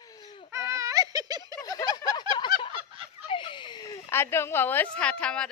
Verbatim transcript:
Adong bawa satam